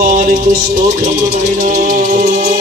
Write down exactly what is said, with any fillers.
Hare Krishna, Krishna